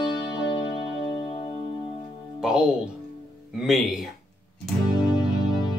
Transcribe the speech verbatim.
Behold me.